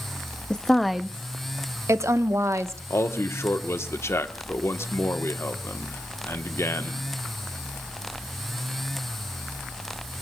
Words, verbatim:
Besides, it's unwise. All of you short was the check, but once more we held them, and again.